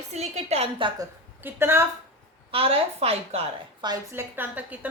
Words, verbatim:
से लेके टेन तक कितना आ रहा है, फाइव का आ रहा है। फाइव से लेकर टेन तक कितना